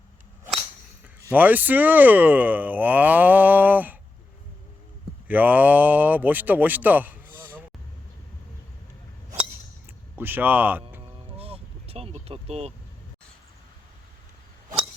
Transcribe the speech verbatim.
나이스. 와, 야, 멋있다 멋있다. 굿샷. 처음부터 또